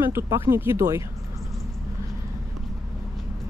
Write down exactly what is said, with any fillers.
Тут пахнет едой.